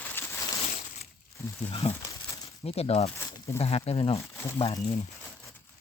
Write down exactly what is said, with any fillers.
นี่แต่ดอกเป็นตะหักได้พี่น้องทุกบานนี่